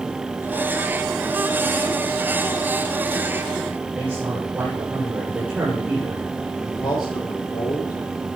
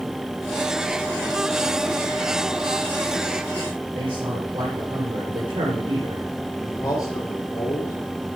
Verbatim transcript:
Based on the white under the term either. Also, the old